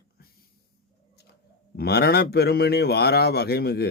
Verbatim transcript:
மரண பெருமணி வாரா வகைமிகு